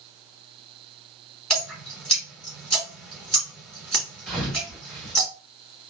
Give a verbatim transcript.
(no speech)